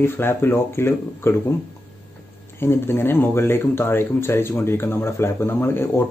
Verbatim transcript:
ഈ ഫ്ലാപ്പ് ലോക്കിൽ കൊടുക്കും. എന്നിട്ട് ഇതിങ്ങനെ മുകളിലേക്കും താഴേക്കും ചലിച്ചുകൊണ്ടിരിക്കും നമ്മുടെ ഫ്ലാപ്പ്. നമ്മൾ